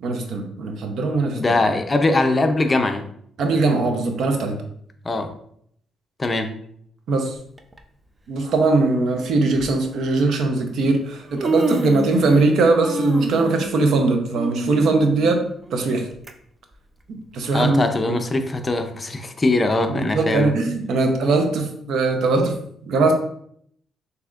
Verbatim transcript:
وانا في ستيم، وانا محضرهم وانا في ستيم. ده قبل على قبل الجامعه يعني؟ قبل الجامعه اه بالظبط، وانا في تالتة. اه تمام. بس بس طبعا في ريجكشنز ريجكشنز كتير. اتقدمت في جامعتين في امريكا، بس المشكله ما كانتش فولي فاندد، فمش فولي فاندد ديت تسويح تسويح اه هتبقى مصاريف هتبقى مصاريف كتير، اه انا بالظبط يعني. فاهم. انا اتقبلت في اتقبلت في جامعه